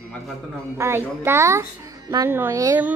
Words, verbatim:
Ahí está Manuel.